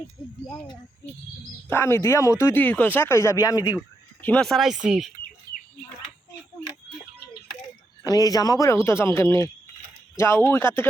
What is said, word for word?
আমি দিয়া মো তুই তুই কইসা কই যাবি আমি দিও কিমা সারাইছি আমি এই জামা পরে হুতো যাম কেমনে যাও ওই কাতে